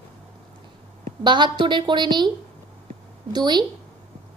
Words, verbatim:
বাহাত্তরের করে নিই দুই,